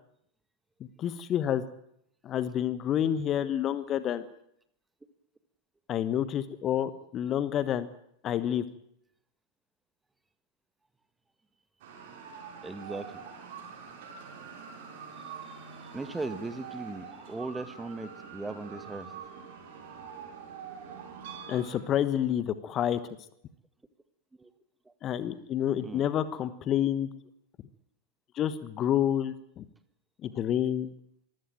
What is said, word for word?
This tree has has been growing here longer than I noticed or longer than I live. Exactly. Nature is basically the oldest roommate we have on this earth. And surprisingly the quietest. And you know, it Hmm. never complains, just grows, it rains,